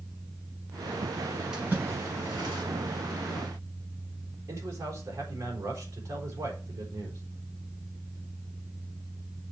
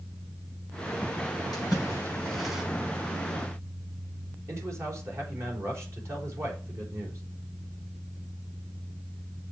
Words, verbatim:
Into his house, the happy man rushed to tell his wife the good news.